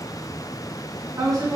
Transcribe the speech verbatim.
I was